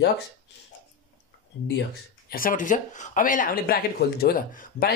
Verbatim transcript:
X dx यहाँसम्म ठीक छ। अब यसलाई हामीले ब्राकेट खोलिदिन्छौँ है त।